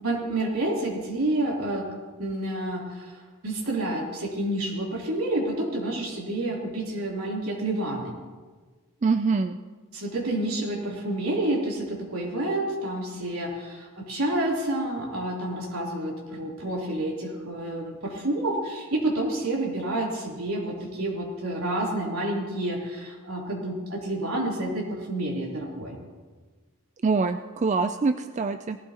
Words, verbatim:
мероприятия, где э, м, а, представляют всякие нишевые парфюмерии, потом ты можешь себе купить э, маленькие отливаны Мгм. с вот этой нишевой парфюмерией. То есть это такой ивент, там все общаются, а, там рассказывают про профили этих э, парфумов, и потом все выбирают себе вот такие вот э, разные маленькие а, как бы отливаны с этой парфюмерии дорогой. Ой, классно, кстати.